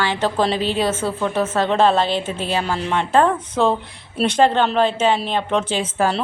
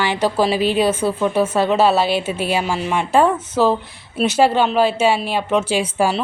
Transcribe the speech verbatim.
ఆయనతో కొన్ని videos photos కూడా అలాగైతే దిగామన్నమాట. సో ఇన్స్టాగ్రామ్లో అయితే అన్నీ అప్లోడ్ చేస్తాను.